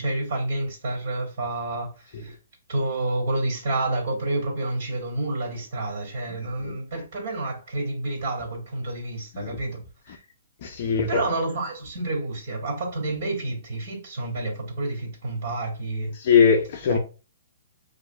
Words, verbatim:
Sheriff al gangster fa tutto quello di strada, co- però io proprio non ci vedo nulla di strada, cioè non- per, per me non ha credibilità da quel punto di vista, capito? Sì, Però infatti. non lo so, eh, sono sempre gusti, eh. Ha fatto dei bei feat, i feat sono belli, ha fatto quelli di feat con Pachi, sì, sono,